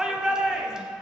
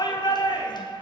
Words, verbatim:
are you ready?